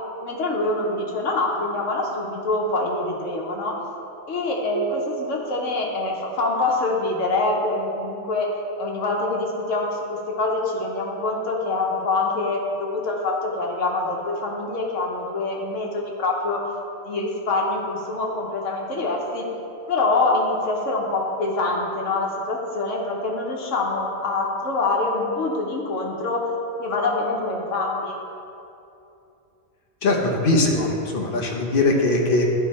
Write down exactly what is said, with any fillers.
mentre lui è uno che dice no, no, prendiamola subito, poi ne vedremo, no? E eh, questa situazione eh, fa, fa un po' sorridere, eh, perché comunque ogni volta che discutiamo su queste cose ci rendiamo conto che è un po' anche dovuto al fatto che arriviamo da due famiglie che hanno due metodi proprio di risparmio e consumo completamente diversi, però inizia a essere un po' pesante, no, la situazione, perché non riusciamo a trovare un punto di incontro che vada bene per entrambi. Certo, capisco, insomma, lasciami dire che, che